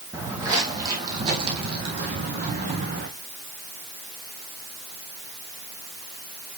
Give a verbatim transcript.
(no speech)